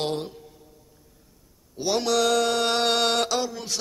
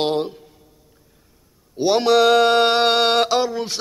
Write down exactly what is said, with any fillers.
وما أرسل